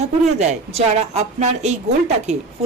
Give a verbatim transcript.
করে দেয় যারা আপনার এই গোলটাকে